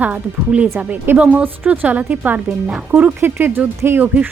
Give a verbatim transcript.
স্বাদ ভুলে যাবেন এবং অস্ত্র চালাতে পারবেন না। কুরুক্ষেত্রের যুদ্ধে অভীষ্ম